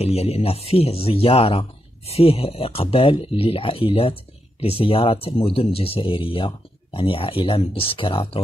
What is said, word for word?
العائلية، لأن فيه زيارة، فيه إقبال للعائلات لزيارة مدن جزائرية، يعني عائلة من بسكرة